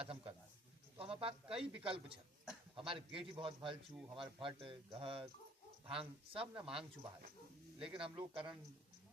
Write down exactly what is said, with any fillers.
खत्म करना। तो हमारे पास कई विकल्प छे। हमारे गेट बहुत भल छू, हमारे भट्ट गहत भांग सब ने मांग छू बाहर, लेकिन हम लोग करण